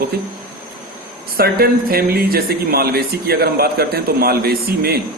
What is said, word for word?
Okay. Certain family जैसे कि Malvaceae की अगर हम बात करते हैं तो मालवेसी में